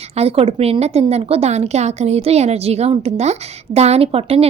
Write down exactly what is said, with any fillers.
అది కడుపు నిండా తిందనుకో దానికి ఆకలి అయితే ఎనర్జీగా ఉంటుందా, దాని పొట్టని